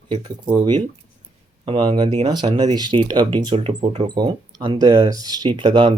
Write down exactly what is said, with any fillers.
இருக்க கோவில். நம்ம அங்கே வந்தீங்கன்னா சன்னதி ஸ்ட்ரீட் அப்படின்னு சொல்லிட்டு போட்டிருக்கோம். அந்த ஸ்ட்ரீட்டில் தான்